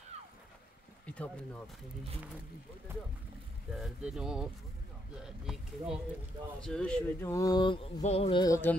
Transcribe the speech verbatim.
Kitabını derdinu, derdikini, çeşmedun,